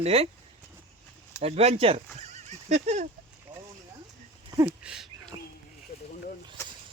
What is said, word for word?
adventure